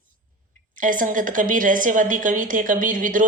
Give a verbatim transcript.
है संगत कबीर रहस्यवादी कवि थे। कबीर विद्रोह